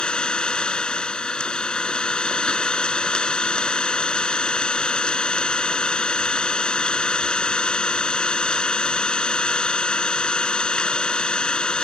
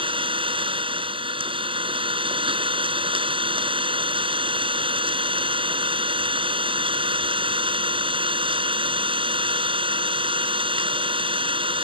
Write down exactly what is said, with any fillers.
(no speech)